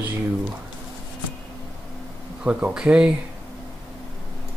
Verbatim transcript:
You click OK.